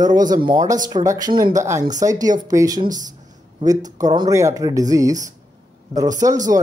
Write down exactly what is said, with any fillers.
There was a modest reduction in the anxiety of patients with coronary artery disease. The results were